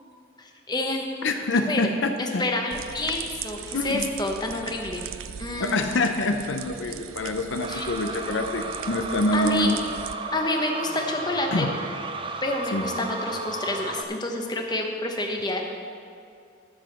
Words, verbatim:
Eh, a ver, espérame, pienso, ¿qué es esto tan horrible? Mm, Tan horrible. Para los fanáticos del chocolate no está a nada bueno. mí, a mí me gusta el chocolate, pero me Sí. gustan otros postres más. Entonces creo que preferiría